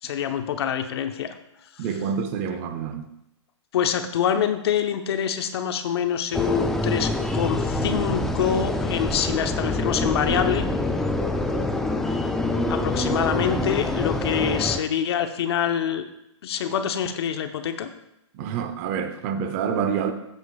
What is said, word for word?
sería muy poca la diferencia. ¿De cuánto estaríamos hablando? Pues actualmente el interés está más o menos en un tres coma cinco en, si la establecemos en variable, aproximadamente, lo que sería al final... ¿En cuántos años queréis la hipoteca? A ver, para empezar, variable.